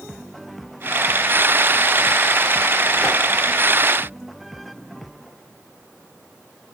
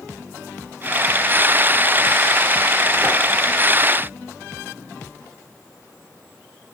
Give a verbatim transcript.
(no speech)